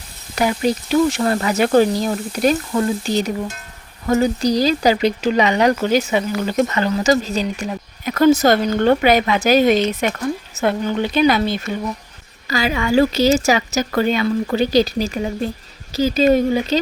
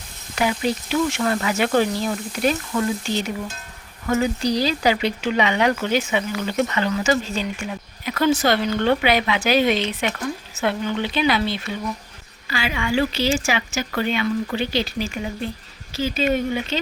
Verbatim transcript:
তারপরে একটু সময় ভাজা করে নিয়ে ওর ভিতরে হলুদ দিয়ে দেব। হলুদ দিয়ে তারপর একটু লাল লাল করে সয়াবিনগুলোকে ভালো মতো ভেজে নিতে লাগবে। এখন সয়াবিনগুলো প্রায় ভাজাই হয়ে গেছে, এখন সয়াবিনগুলোকে নামিয়ে ফেলবো। আর আলুকে চাক চাক করে এমন করে কেটে নিতে লাগবে। কেটে ওইগুলোকে